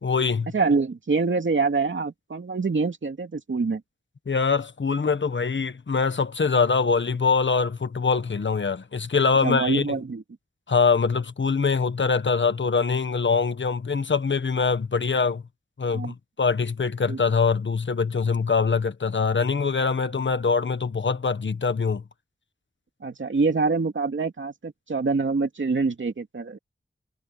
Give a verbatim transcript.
वही। अच्छा, खेल रहे से याद आया, आप कौन कौन से गेम्स खेलते थे स्कूल में? यार स्कूल में तो भाई मैं सबसे ज्यादा वॉलीबॉल और फुटबॉल खेला हूँ यार, इसके अलावा अच्छा, मैं ये नहीं। वॉलीबॉल खेलते। हाँ मतलब स्कूल में होता रहता था तो रनिंग लॉन्ग जंप इन सब में भी मैं बढ़िया पार्टिसिपेट करता था और दूसरे बच्चों से मुकाबला करता था। रनिंग वगैरह में तो मैं दौड़ में तो बहुत बार जीता भी हूँ। अच्छा, ये सारे मुकाबले खासकर चौदह नवंबर चिल्ड्रंस डे के तरह